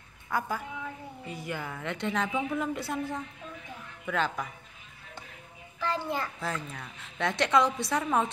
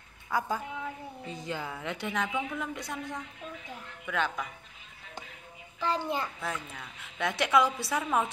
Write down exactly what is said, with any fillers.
Apa? Iya, dan abang belum di sana? Udah. Berapa? Banyak. Banyak. Lah, Dek kalau besar mau